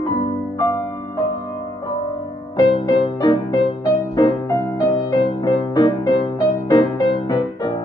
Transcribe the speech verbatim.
(no speech)